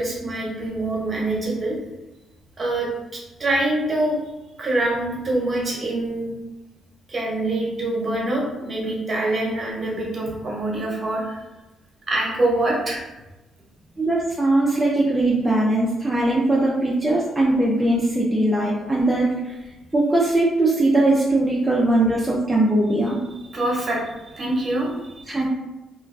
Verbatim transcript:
This might be more manageable. Uh, Trying to cram too much in can lead to burnout, maybe Thailand and a bit of Cambodia for Angkor Wat. That sounds like a great balance. Thailand for the pictures and vibrant city life, and then focus it to see the historical wonders of Cambodia. Perfect. Thank you. Thank